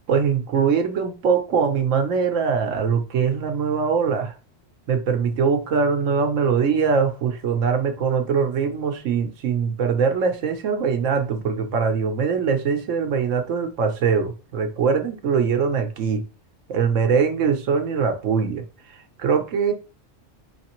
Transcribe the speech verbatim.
Pues incluirme un poco a mi manera a lo que es la nueva ola. Me permitió buscar nuevas melodías, fusionarme con otros ritmos sin, sin perder la esencia del vallenato, porque para Diomedes la esencia del vallenato es el paseo. Recuerden que lo oyeron aquí, el merengue, el son y la puya. Creo que